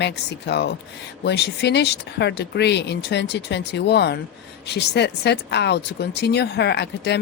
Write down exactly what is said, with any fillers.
Mexico. When she finished her degree in twenty twenty-one, she set, set out to continue her academic